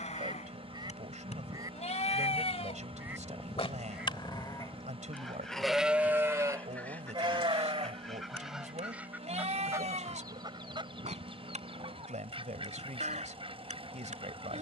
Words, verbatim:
a portion of blended measure to the start of the land until you are all that is important in his work and about his work. Blamed for various reasons. He is a great writer.